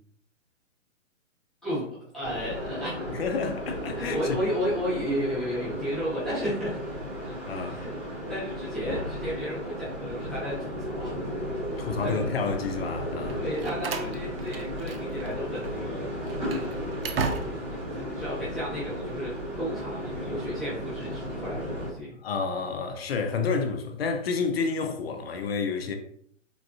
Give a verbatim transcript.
嗯，呃，我是，我有我有我有有有有有听说过，但是嗯，但是之前之前别人跟我讲的都是他在吐槽，吐槽那个配偶机是吧？啊、对他他说这些这些歌听起来都很那个，就很像那个就是工厂里面流水线复制出来的东西。呃，是很多人这么说，但是最近最近又火了嘛，因为有一些